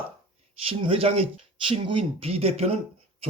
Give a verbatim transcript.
신 회장의 친구인 비 대표는